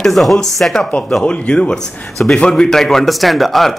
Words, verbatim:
It is the whole setup of the whole universe. So before we try to understand the earth,